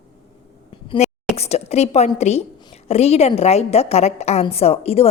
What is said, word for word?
Next three point three, read and write the correct answer. இது